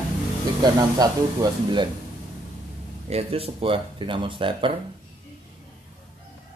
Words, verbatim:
tiga enam satu dua sembilan, yaitu sebuah dinamo stepper